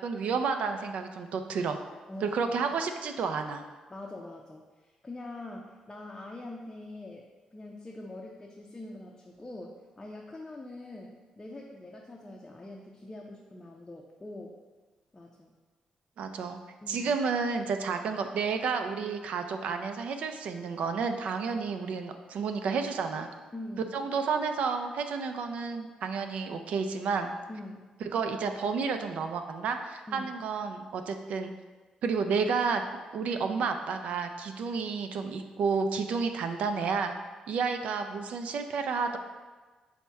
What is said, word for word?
그건 위험하다는 생각이 좀 또 들어. 어. 그렇게 하고 싶지도 않아. 맞아 맞아. 그냥 나 아이한테 그냥 지금 어릴 때 줄 수 있는 거 다 주고 아이가 크면은 내 살 때 내가 찾아야지 아이한테 기대하고 싶은 마음도 없고. 맞아. 맞아. 지금은 이제 작은 거 내가 우리 가족 안에서 해줄 수 있는 거는 당연히 우리는 부모니까 해주잖아. 음. 그 정도 선에서 해주는 거는 당연히 오케이지만 음. 그거 이제 범위를 좀 넘어간다 하는 건 어쨌든 그리고 내가 우리 엄마 아빠가 기둥이 좀 있고 기둥이 단단해야 이 아이가 무슨 실패를 하던